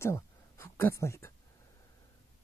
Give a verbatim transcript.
ちゃんは復活の日か。